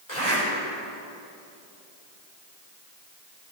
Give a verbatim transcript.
(no speech)